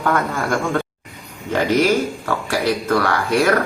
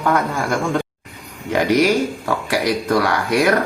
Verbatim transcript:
Jadi tokek itu lahir